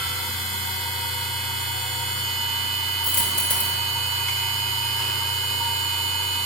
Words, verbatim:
(no speech)